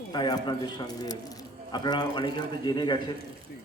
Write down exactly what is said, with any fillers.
তাই আপনাদের সঙ্গে আপনারা অনেকে হয়তো জেনে গেছেন